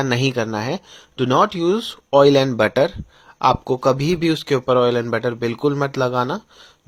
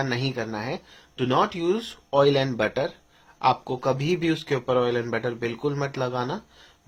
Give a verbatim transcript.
नहीं करना है। Do not use oil and butter, आपको कभी भी उसके ऊपर ऑयल एंड बटर बिल्कुल मत लगाना।